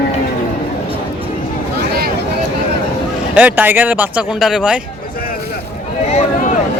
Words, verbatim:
এ টাইগারের বাচ্চা কোনটা রে ভাই?